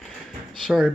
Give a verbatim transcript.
Sorry.